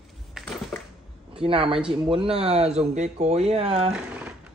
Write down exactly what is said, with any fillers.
Khi nào mà anh chị muốn dùng cái cối